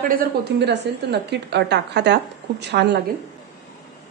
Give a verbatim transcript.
कडे जर कोथिंबीर असेल तर नक्की टाका, त्यात खूप छान लागेल.